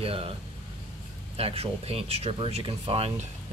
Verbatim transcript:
uh, actual paint strippers you can find